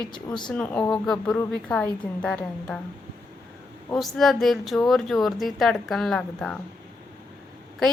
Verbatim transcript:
ਵਿੱਚ ਉਸ ਨੂੰ ਉਹ ਗੱਭਰੂ ਵਿਖਾਈ ਦਿੰਦਾ ਰਹਿੰਦਾ। ਉਸ ਦਾ ਦਿਲ ਜ਼ੋਰ ਜ਼ੋਰ ਦੀ ਧੜਕਣ ਲੱਗਦਾ।